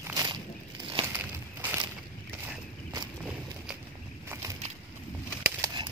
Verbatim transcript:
(no speech)